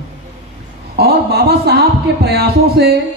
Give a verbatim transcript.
और बाबा साहब के प्रयासों से